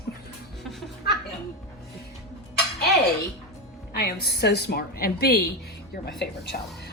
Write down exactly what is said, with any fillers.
I am, A, I am so smart, and B, you're my favorite child.